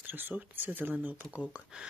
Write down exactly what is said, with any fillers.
красовці, зелена упаковка.